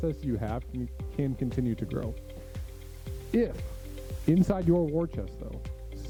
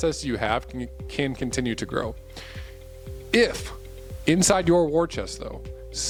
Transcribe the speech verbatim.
access you have can, can continue to grow. If inside your war chest, though,